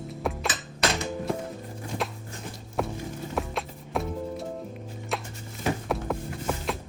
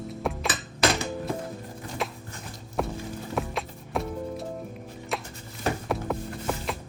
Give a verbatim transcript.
(no speech)